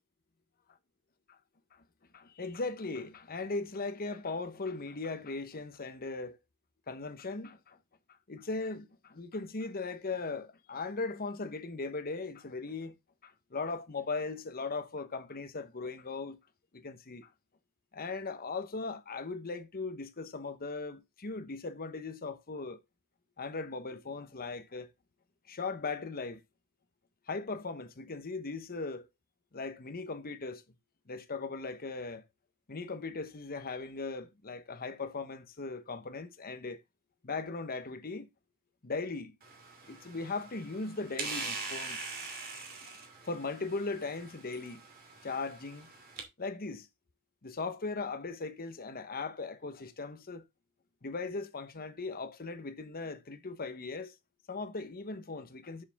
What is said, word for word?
Exactly, and it's like a powerful media creations and uh, consumption. It's a you can see the like uh, Android phones are getting day by day. It's a very lot of mobiles, a lot of uh, companies are growing out. We can see, and also I would like to discuss some of the few disadvantages of uh, Android mobile phones, like uh, short battery life, high performance. We can see these uh, like mini computers. Let's talk about like uh, mini computers is having a like a high performance uh, components and uh, background activity daily. It's we have to use the daily these phones for multiple times daily charging like this. The software update cycles and app ecosystems uh, devices functionality obsolete within the three to five years. Some of the even phones we can see